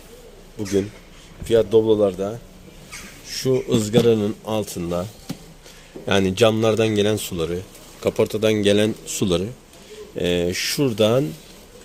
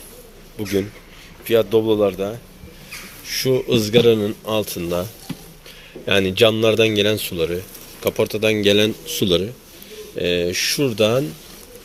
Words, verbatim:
bugün Fiat Doblo'larda şu ızgaranın altında, yani camlardan gelen suları, kaportadan gelen suları e, şuradan